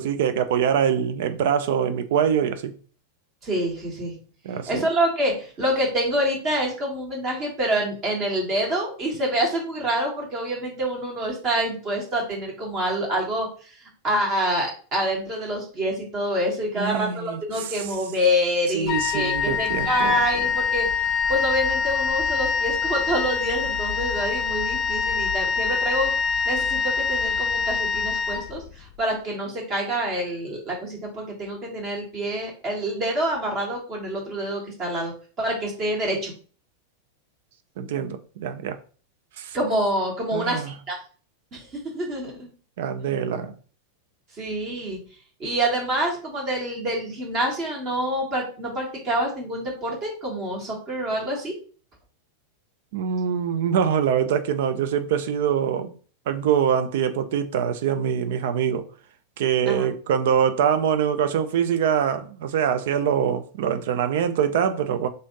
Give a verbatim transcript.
sí, que, que apoyara el, el brazo en mi cuello y así. Sí, sí, sí. Así. Eso es lo que, lo que tengo ahorita, es como un vendaje, pero en, en el dedo, y se me hace muy raro porque obviamente uno no está impuesto a tener como algo, algo a, adentro de los pies y todo eso, y cada rato lo tengo que mover sí, y sí, que, que se cae, porque pues obviamente uno usa los pies como todos los días, entonces es muy difícil y siempre traigo, necesito que tener como calcetines puestos para que no se caiga el, la cosita, porque tengo que tener el pie, el dedo amarrado con el otro dedo que está al lado, para que esté derecho. Entiendo, ya, ya. Como, como una cinta. Candela. Sí, y además como del, del gimnasio, ¿no, no practicabas ningún deporte como soccer o algo así? Mm, no, la verdad es que no. Yo siempre he sido algo antideportista, decían mi- mis amigos, Ajá. que cuando estábamos en educación física, o sea, hacían los, los entrenamientos y tal, pero bueno,